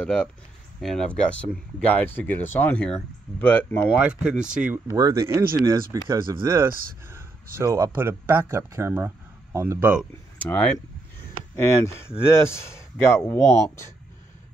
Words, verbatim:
it up, and I've got some guides to get us on here, but my wife couldn't see where the engine is because of this, so I put a backup camera on the boat. All right, and this got wonked